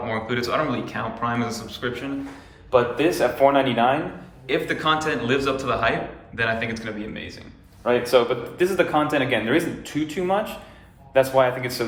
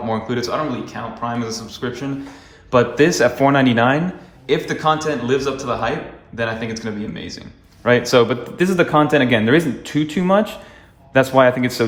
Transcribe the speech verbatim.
more included, so I don't really count Prime as a subscription. But this at four ninety-nine, if the content lives up to the hype, then I think it's gonna be amazing, right? So, but this is the content, again, there isn't too, too much. That's why I think it's so